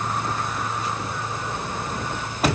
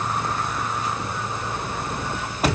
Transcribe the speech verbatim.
(no speech)